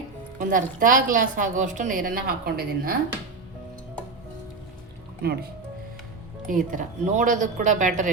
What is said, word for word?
ಒಂದು ಅರ್ಧ ಗ್ಲಾಸ್ ಆಗುವಷ್ಟು ನೀರನ್ನು ಹಾಕ್ಕೊಂಡಿದ್ದೀನಿ ನೋಡಿ. ಈ ಥರ ನೋಡೋದಕ್ಕೆ ಕೂಡ ಬ್ಯಾಟರ್